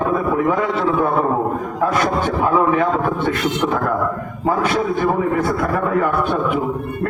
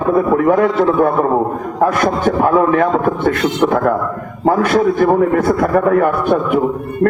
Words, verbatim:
আপনাদের পরিবারের জন্য দোয়া করবো। আর সবচেয়ে ভালো নিয়ামত হচ্ছে সুস্থ থাকা। মানুষের জীবনে বেঁচে থাকাটাই আশ্চর্য।